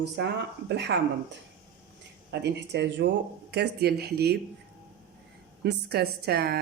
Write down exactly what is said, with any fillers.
موسى بالحامض. غادي نحتاجو كاس ديال الحليب، نص كاس تاع